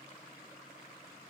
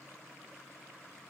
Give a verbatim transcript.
(no speech)